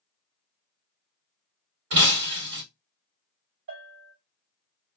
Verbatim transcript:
(no speech)